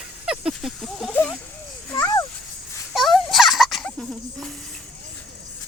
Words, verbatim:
No! No!